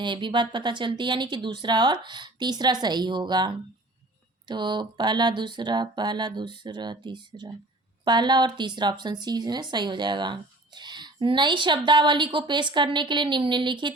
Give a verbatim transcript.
ये भी बात पता चलती है, यानी कि दूसरा और तीसरा सही होगा। तो पहला दूसरा पहला दूसरा तीसरा पहला और तीसरा ऑप्शन सी में सही हो जाएगा। नई शब्दावली को पेश करने के लिए निम्नलिखित